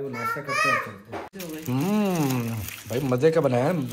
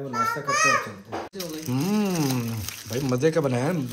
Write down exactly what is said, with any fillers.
नाश्ता करते हैं चलते हैं। हम्म भाई मजे का बनाया है।